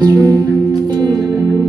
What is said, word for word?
(no speech)